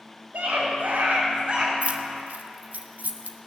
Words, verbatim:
(no speech)